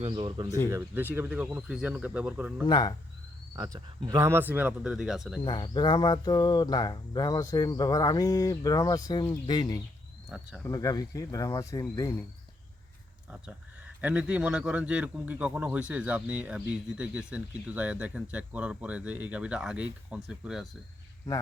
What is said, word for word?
ব্যবহার করেন দেশি গাভীতে? দেশি গাভীতে কখনো ফ্রিজিয়ান ব্যবহার করেন না? না। আচ্ছা, ব্রাহ্মা সিমের আপনাদের এদিকে আছে নাকি? না, ব্রাহ্মা তো না, ব্রাহ্মা সিম ব্যবহার আমি ব্রাহ্মা সিম দেইনি। আচ্ছা, কোনো গাভীকে ব্রাহ্মা সিম দেইনি। আচ্ছা, এমনিতেই মনে করেন যে এরকম কি কখনো হয়েছে যে আপনি বীজ দিতে গেছেন কিন্তু যাই দেখেন চেক করার পরে যে এই গাভীটা আগেই কনসেপ্ট করে আছে?